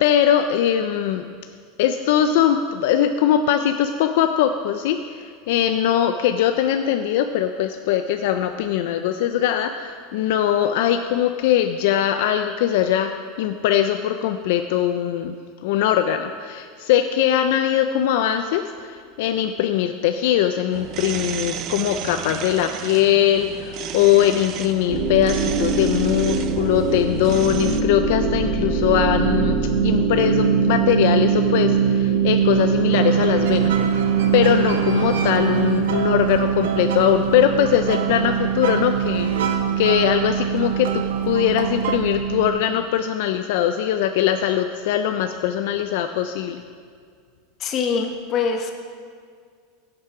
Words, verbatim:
pero eh, estos son como pasitos poco a poco, ¿sí? Eh, no que yo tenga entendido, pero pues puede que sea una opinión algo sesgada, no hay como que ya algo que se haya impreso por completo un, un órgano. Sé que han habido como avances en imprimir tejidos, en imprimir como capas de la piel o en imprimir pedacitos de músculo, tendones, creo que hasta incluso han impreso materiales o pues eh, cosas similares a las venas, pero no como tal un, un órgano completo aún, pero pues es el plan a futuro, ¿no? Que, que algo así como que tú pudieras imprimir tu órgano personalizado, ¿sí? O sea, que la salud sea lo más personalizada posible. Sí, pues